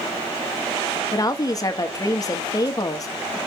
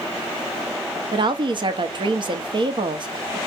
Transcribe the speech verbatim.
But all these are but dreams and fables.